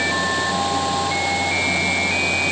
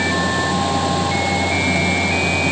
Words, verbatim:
(no speech)